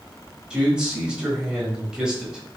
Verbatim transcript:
Jude seized her hand and kissed it.